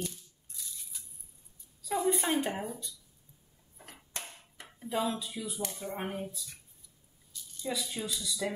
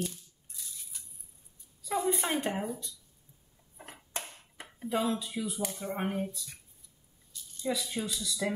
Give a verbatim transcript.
So we find out. Don't use water on it. Just use a stem